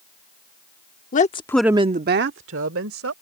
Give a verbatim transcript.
Let's put him in the bathtub and soak